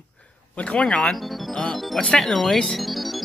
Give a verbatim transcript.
What's going on? Uh, what's that noise?